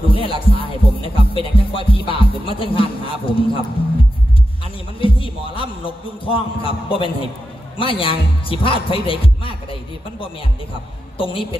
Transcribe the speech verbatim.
ดูแลรักษาให้ผมนะครับเป็นอย่างจังก้อยผีบาขึ้นมาทั้งหันหาผมครับอันนี้มันเวทีหมอลำนกยุงท่องครับบ่เป็นเหตุมาอย่างสิพาดไฟใดขึ้นมากก็ได้ที่มันบ่แมนนี่ครับตรงนี้เป็น